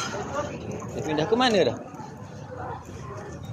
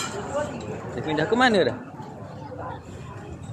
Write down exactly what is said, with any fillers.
Dah pindah ke mana dah?